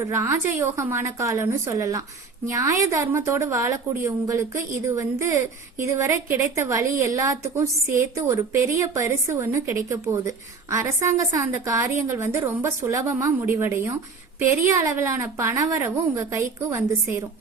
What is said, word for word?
ராஜயோகமான காலம்னு சொல்லலாம். நியாய தர்மத்தோடு வாழக்கூடிய உங்களுக்கு இது வந்து இதுவரை கிடைத்த வழி எல்லாத்துக்கும் சேர்த்து ஒரு பெரிய பரிசு ஒண்ணு கிடைக்க போகுது. அரசாங்க சார்ந்த காரியங்கள் வந்து ரொம்ப சுலபமா முடிவடையும். பெரிய அளவிலான பணவரவும் உங்க கைக்கு வந்து சேரும்.